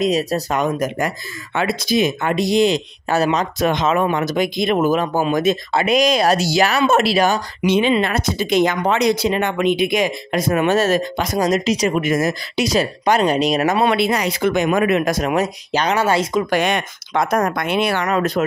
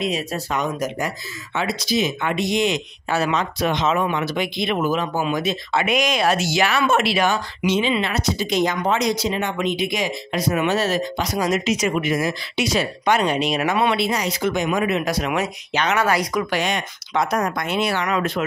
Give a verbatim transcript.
சாகுந்தரில் அடிச்சுட்டு அடியே அதை மாற்ற ஹாலோ மறைஞ்சு போய் கீழே விழுகுறான். போகும்போது அடே அது ஏன் பாடிடா, நீ என்ன நினச்சிட்டு இருக்க, என் பாடி வச்சு என்னென்ன பண்ணிட்டு இருக்கே அப்படின்னு சொல்லும் போது அது பசங்க வந்து டீச்சர் கூட்டிகிட்டு வந்து டீச்சர் பாருங்கள் நீங்கள் நம்ப மாட்டீங்கன்னா ஹைஸ்கூல் பையன் மறுபடியும் வந்துட்டா சொல்லும் போது எங்கன்னா அந்த ஹைஸ்கூல் பையன் பார்த்தா அந்த பையனே காணோம் அப்படி சொல்லி